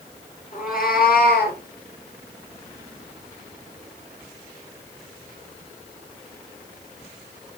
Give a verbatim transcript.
(no speech)